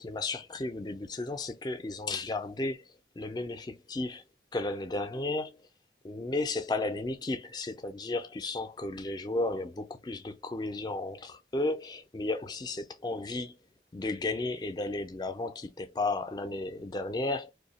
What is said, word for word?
qui m'a surpris au début de saison, c'est qu'ils ont gardé le même effectif que l'année dernière, mais c'est pas la même équipe. C'est-à-dire, tu sens que les joueurs, il y a beaucoup plus de cohésion entre eux, mais il y a aussi cette envie de gagner et d'aller de l'avant qui n'était pas l'année dernière.